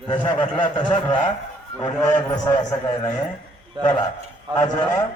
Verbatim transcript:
जसा म्हटला तसाच राहा, बोलण्यात बसा असं काही नाही. चला हा जेव्हा